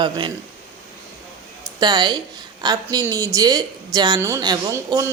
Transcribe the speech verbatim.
পাবেন। তাই আপনি নিজে জানুন এবং অন্য